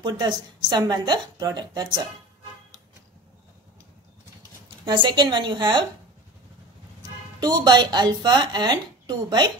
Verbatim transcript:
put the sum and the product. That's all. Now second one you have two by alpha and two by